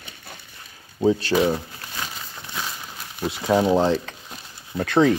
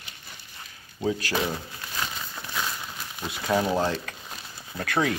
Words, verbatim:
which uh, was kind of like my tree.